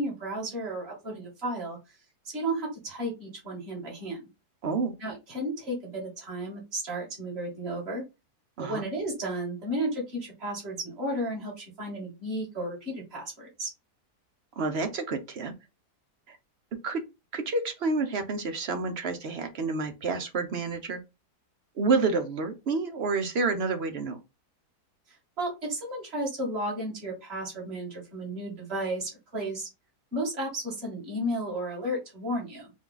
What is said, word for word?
your browser or uploading a file, so you don't have to type each one hand by hand. Oh, Now, it can take a bit of time at the start to move everything over, but when uh-huh. it is done, the manager keeps your passwords in order and helps you find any weak or repeated passwords. Well, that's a good tip. Could could you explain what happens if someone tries to hack into my password manager? Will it alert me, or is there another way to know? Well, if someone tries to log into your password manager from a new device or place, most apps will send an email or alert to warn you.